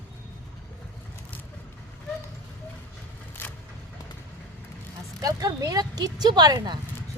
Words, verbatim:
আজকালকার মেয়েরা কিচ্ছু পারে না।